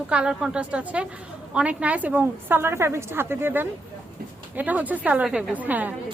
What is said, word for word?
Colour contrast আছে, অনেক nice. এবং সালোয়ার ফ্যাব্রিক্সটা হাতে দিয়ে দেন, এটা হচ্ছে সালোয়ার ফ্যাব্রিক্স। হ্যাঁ